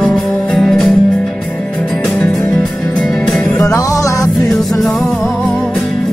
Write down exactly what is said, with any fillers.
but all I feel's alone.